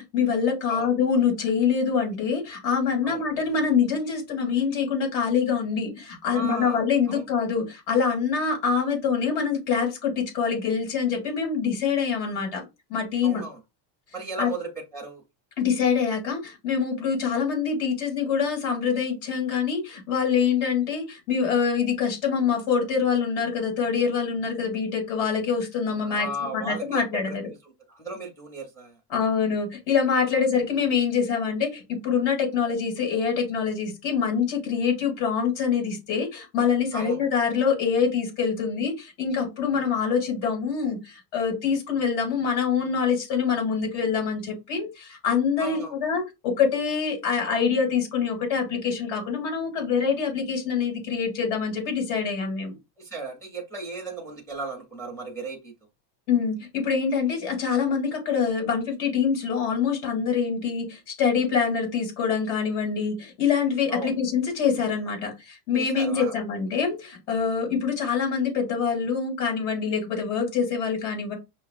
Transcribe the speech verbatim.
"మీ వల్ల అవును. కాదు, నువ్వు చేయలేదు" అంటే ఆమె అన్న అవును. మాటని మనం నిజం చేస్తున్నాం ఏం చేయకుండా ఖాళీగా ఉండి. అది ఆ! మన వల్ల ఎందుకు అవును. కాదు. అలా అన్న ఆమెతోనే మనం క్లాప్స్ కొట్టించుకోవాలి గెలిచి అని చెప్పి మేము డిసైడ్ అయ్యామన్నమాట మా టీమ్. అవునవును. మరి ఎలా అద్ మొదలుపెట్టారు? డిసైడ్ అయ్యాక మేము ఇప్పుడు చాలామంది టీచర్స్‌ని కూడా సంప్రదించాం కానీ వాళ్ళేంటంటే మీ ఆహ్, "ఇది కష్టమమ్మా ఫోర్త్ ఇయర్ వాళ్ళు ఉన్నారు కదా! థర్డ్ ఇయర్ వాళ్ళు ఉన్నారు కదా! బీటెక్ వాళ్ళకే వస్తుందమ్మా ఆ! మాక్సిమం" అన్నట్టు వాళ్ళకి ఎక్కువ మాట్లాడారు. ప్రిఫరెన్స్ ఉంటుంది. అందులో మీరు జూనియర్సా? అవును. ఇలా మాట్లాడేసరికి మేమేం చేసామంటే, ఇప్పుడున్న టెక్నాలజీస్, ఏఐ టెక్నాలజీస్‌కి మంచి క్రియేటివ్ ప్రాంప్ట్స్ అనేది ఇస్తే, మనల్ని అవును. సరైన దారిలో ఏఐ తీసుకెళ్తుంది. ఇంకప్పుడు మనం ఆలోచిద్దాము, ఆహ్, తీసుకొని వెళ్దాము. మన ఓన్ నాలెడ్జ్‌తోని మనం ముందుకు వెళ్దాం అని చెప్పి, అవునవును. అందరిలాగా ఒకటే ఐ ఐడియా తీసుకొని, ఒకటే అప్లికేషన్ కాకుండా, మనం ఒక వెరైటీ అప్లికేషన్ అనేది క్రియేట్ చేద్దాం అని చెప్పి డిసైడ్ అయ్యాం మేము. డిసైడ్ అంటే ఎట్లా ఏ విధంగా ముందుకెళ్ళాలనుకున్నారు మరి వెరైటీతో? హ్మ్. ఇప్పుడేంటంటే చ చాలా మందికక్కడ one fifty టీమ్స్‌లో almost అందరేంటి study planar తీసుకోవడం కానివ్వండి, ఇలాంటివి అవును. అప్లికేషన్స్ చేశారనమాట. మేమేం చేశారు. ఆ! చేసామంటే ఆహ్, ఇప్పుడు చాలామంది పెద్దవాళ్ళు కానివ్వండి, లేకపోతే వర్క్ చేసేవాళ్ళు కానివ్వండి